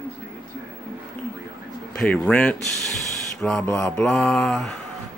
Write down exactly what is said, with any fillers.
Pay rent, blah, blah, blah.